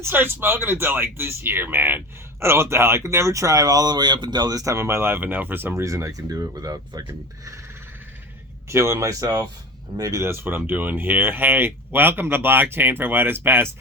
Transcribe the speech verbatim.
start smoking until like this year, man. I don't know what the hell. I could never try all the way up until this time in my life, and now for some reason I can do it without fucking killing myself. Maybe that's what I'm doing here. Hey, welcome to Blockchain for What Is Best.